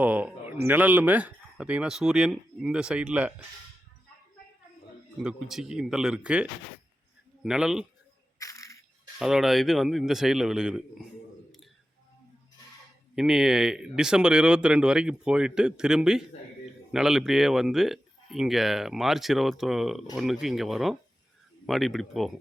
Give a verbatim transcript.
நிழலுமே பார்த்திங்கன்னா சூரியன் இந்த சைடில் இந்த குச்சிக்கு இந்தல் இருக்குது, நிழல் அதோட இது வந்து இந்த சைடில் விழுகுது. இனி டிசம்பர் இருபத்தி ரெண்டு வரைக்கும் போயிட்டு திரும்பி நிழல் இப்படியே வந்து இங்கே மார்ச் இருபத்தி ஒன்றுக்கு இங்கே வரும், மறுபடி இப்படி போகும்.